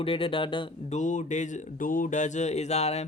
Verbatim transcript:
do did do does do does is are